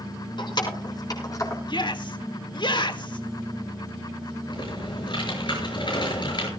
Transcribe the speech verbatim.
Yes! Yes!